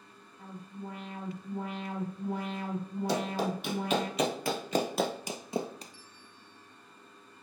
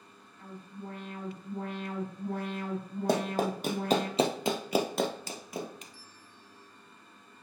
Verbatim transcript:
(no speech)